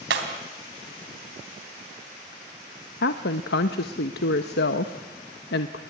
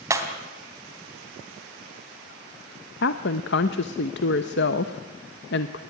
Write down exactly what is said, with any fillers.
half unconsciously to herself, and